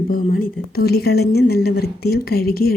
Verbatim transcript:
വിഭവമാണിത്. തൊലി കളഞ്ഞ് നല്ല വൃത്തിയിൽ കഴുകി